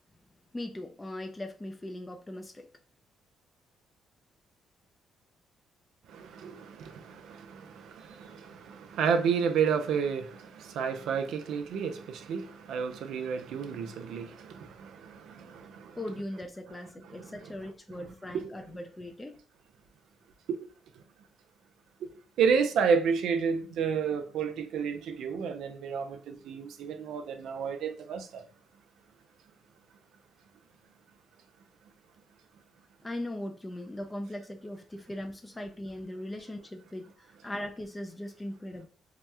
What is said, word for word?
Me too. Uh, it left me feeling optimistic. I have been a bit of a sci-fi kick lately, especially. I also reread Dune recently. Oh, Dune, that's a classic. It's such a rich world Frank Herbert created. It is. I appreciated the political intrigue and environmental themes even more than now I did the first time. I know what you mean. The complexity of the Firam society and the relationship with Arrakis is just incredible.